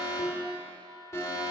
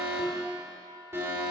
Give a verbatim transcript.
(no speech)